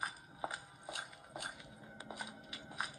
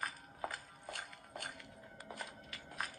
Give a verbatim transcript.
(no speech)